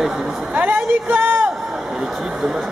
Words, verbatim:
Allez Nico! Et l'équilibre, dommage.